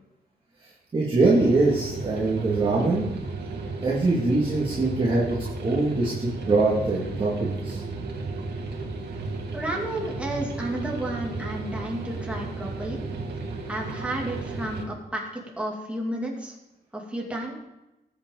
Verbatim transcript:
It really is, and the ramen, every region seems to have its own distinct broth and toppings. Ramen is another one I'm dying to try properly. I've had it from a packet of few minutes, a few times.